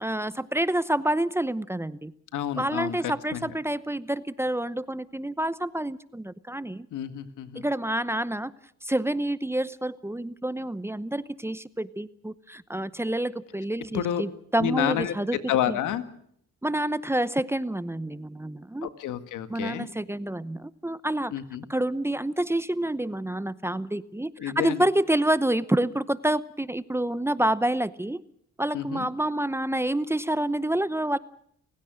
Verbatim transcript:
ఆహ్, సెపరేట్‌గా సంపాదించలేం కదండీ! అవును. అవును. వాళ్ళంటే సెపరేట్, ఖచ్చితంగా. సెపరేట్ అయిపోయి ఇద్దరికిద్దరు వండుకొని తిని వాళ్ళు సంపాదించుకున్నారు. కానీ హుహుహుహు. ఇక్కడ మా నాన్న సెవెన్, ఎయిట్ ఇయర్స్ వరకు ఇంట్లోనే ఉండి అందరికి చేసి పెట్టి కు ఆహ్, చెల్లెళ్ళకి పెళ్ళిళ్ళు ఇప్పుడు చేసి, మీ తమ్ముళ్ళకి నాన్నగారు చదివిపిచ్చి పెద్దవారా? మా నాన్న థ సెకండ్ వన్ అండి మా నాన్న. ఓకే. ఓకే. మా ఓకే. నాన్న సెకండ్ వన్. ఆహ్, అలా హుహు. అక్కడుండి అంత చేసిండండి మా నాన్న ఫ్యామిలీకి. ఇదే అండి. అదెవ్వరికీ తెలవదు. ఇప్పుడు ఇప్పుడు కొత్తగా పుట్టిన ఇప్పుడు ఉన్న బాబాయిలకి వాళ్ళకు హుహు. మా అమ్మ, మా నాన్న ఏం చేశారు అనేది వాళ్ళకు వాళ్ళ